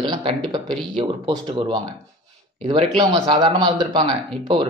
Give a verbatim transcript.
இதெல்லாம் கண்டிப்பாக பெரிய ஒரு போஸ்ட்டுக்கு வருவாங்க. இது வரைக்கும் அவங்க சாதாரணமாக இருந்திருப்பாங்க. இப்போ ஒரு